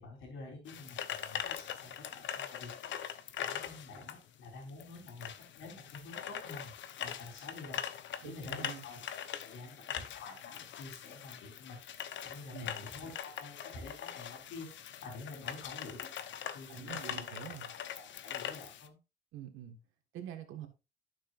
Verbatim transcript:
thì có thể đưa ra ý kiến của mình. Bạn là đang muốn hướng mọi người đến một cái hướng tốt hơn để mà xóa đi được ý mình ở bên phòng thời gian có thể thoải mái chia sẻ quan điểm của mình. Bây giờ này thì thôi có thể đến các này nó kia và để mình vẫn không bị thì mình mới bị hiểu mình phải hiểu rõ thôi. Ừ, ừ. Tính ra nó cũng hợp